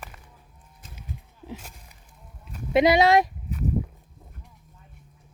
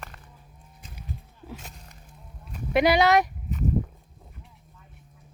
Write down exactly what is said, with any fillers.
เป็นอะไร